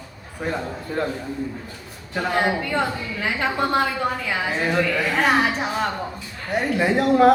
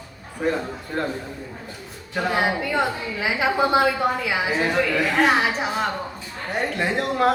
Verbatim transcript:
ဆွဲလာဆွဲလာပြီးအတူတူကျွန်တော်ပြီးတော့လမ်းကြောင်းမှာပြီးသွားနေရတာဆိုရင်အဲ့ဒါအကြောင်းပါပေါ့အဲ့ဒီလမ်းကြောင်းမှာ